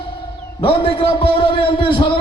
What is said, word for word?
নন্দীগ্রাম পৌর বিএনপির সাধারণ